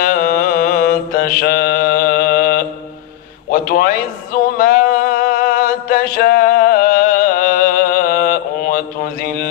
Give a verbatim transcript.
تشاء وتعز من تشاء وتذل